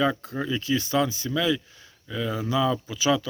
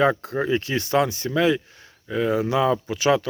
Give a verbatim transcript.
як який стан сімей на початок